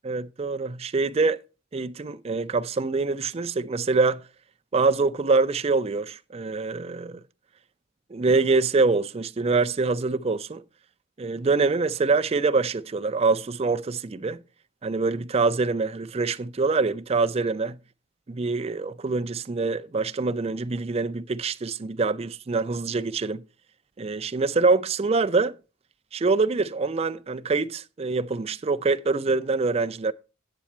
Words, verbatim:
Evet, doğru. Şeyde eğitim, eee, kapsamında yine düşünürsek mesela bazı okullarda şey oluyor, eee, L G S olsun, işte, üniversiteye hazırlık olsun, eee, dönemi mesela şeyde başlatıyorlar, ağustosun ortası gibi. Hani, böyle bir tazeleme, refreshment diyorlar ya, bir tazeleme, bir okul öncesinde başlamadan önce bilgilerini bir pekiştirsin, bir daha bir üstünden hızlıca geçelim. Eee, şimdi mesela o kısımlarda şey olabilir, ondan, hani, kayıt, eee, yapılmıştır. O kayıtlar üzerinden öğrenciler